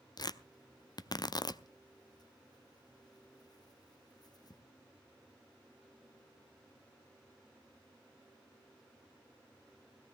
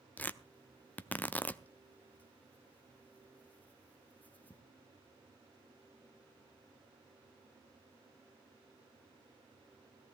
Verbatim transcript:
(no speech)